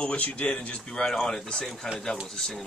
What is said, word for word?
what you did and just be right on it. The same kind of devil, just singing.